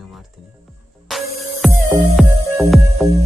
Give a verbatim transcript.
ಮಾಡ್ತೀನಿ.